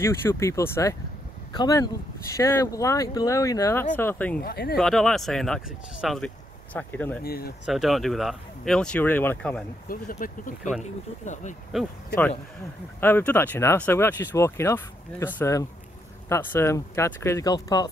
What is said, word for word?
YouTube people say, comment, share, like below, you know, that yeah, sort of thing. That, but I don't like saying that because it just sounds a bit tacky, doesn't it? Yeah. So don't do that. Mm. Unless you really want to comment. Look, look, look, look, comment. Look, look at that, look. Oh, sorry. Uh, we've done actually now, so we're actually just walking off. Because yeah, yeah. um, that's um, Guide to Crazy Golf Part